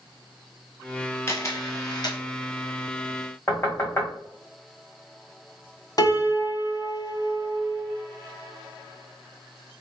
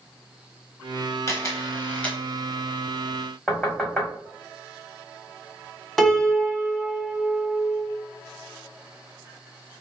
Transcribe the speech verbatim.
(no speech)